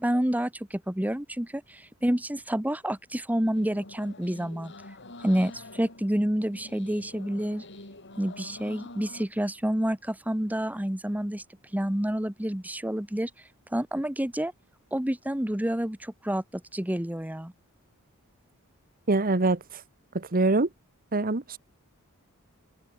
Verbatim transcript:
ben onu daha çok yapabiliyorum. Çünkü benim için sabah aktif olmam gereken bir zaman. Hani sürekli günümde bir şey değişebilir. Hani bir şey, bir sirkülasyon var kafamda. Aynı zamanda işte planlar olabilir, bir şey olabilir falan. Ama gece o birden duruyor ve bu çok rahatlatıcı geliyor ya. Ya evet, katılıyorum. E, ama